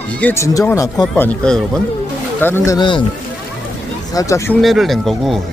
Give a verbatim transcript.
이게 진정한 아쿠아파 아닐까요 여러분? 다른 데는 살짝 흉내를 낸 거고